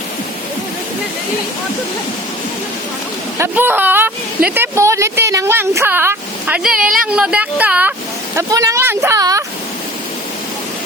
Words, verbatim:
Apo ha, lite po, lite nang lang tha. Ada le lang no dak ta. Apo nang lang tha.